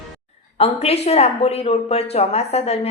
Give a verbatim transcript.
Ankleshwar Amboli road પર ચોમાસા દરમિયાન